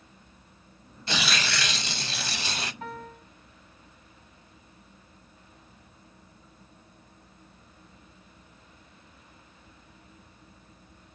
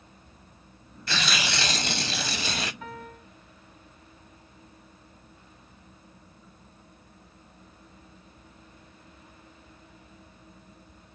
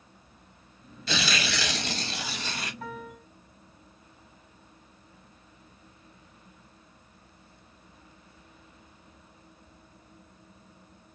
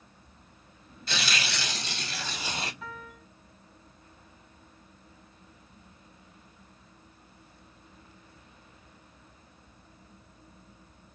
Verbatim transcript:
(no speech)